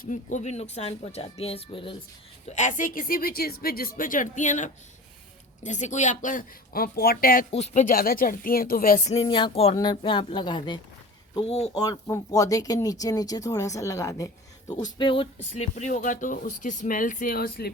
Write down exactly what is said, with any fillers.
को भी नुकसान पहुंचाती हैं स्क्विरल्स। तो ऐसे किसी भी चीज़ पे जिस पे चढ़ती है ना, जैसे कोई आपका पॉट है उस पे ज़्यादा चढ़ती हैं तो वैसलीन या कॉर्नर पे आप लगा दें, तो वो और पौधे के नीचे नीचे थोड़ा सा लगा दें, तो उस पर वो स्लिपरी होगा तो उसकी स्मेल से और स्लिप